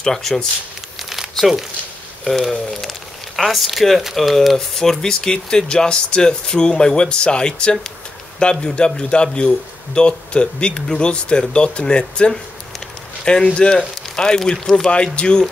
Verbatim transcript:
instructions. So uh, ask uh, for this kit just uh, through my website w w w dot big blue roadster dot net, and uh, I will provide you